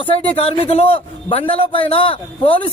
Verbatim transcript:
society కార్మికులు బండల పైన పోలీసు